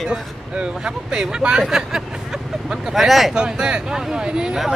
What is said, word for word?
เออมาทำมันเป๋มันบ้ามันกับแพ้ทงเต้